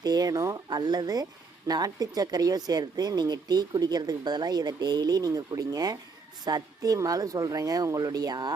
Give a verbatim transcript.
தேனோ அல்லது நாட்டு சர்க்கரையோ சேர்த்து நீங்கள் டீ குடிக்கிறதுக்கு பதிலாக இதை டெய்லி நீங்கள் குடிங்க. சத்தியமாலும் சொல்கிறேங்க, உங்களுடைய